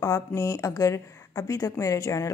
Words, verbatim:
आपने अगर अभी तक मेरे चैनल